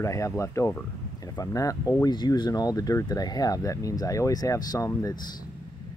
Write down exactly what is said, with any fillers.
I have left over. And if I'm not always using all the dirt that I have, that means I always have some that's